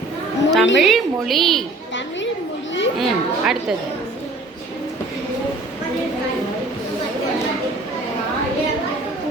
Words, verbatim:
தமிழ் மொழி. ம் அடுத்தது